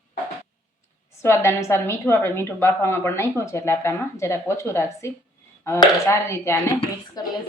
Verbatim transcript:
સ્વાદ અનુસાર મીઠું આપણે મીઠું બાફવામાં પણ નાખ્યું છે એટલે આપણે આમાં જરાક ઓછું રાખશી. હવે આપણે સારી રીતે આને મિક્સ કરી લઈશું.